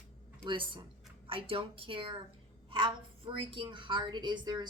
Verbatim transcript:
Listen, I don't care how freaking hard it is. There is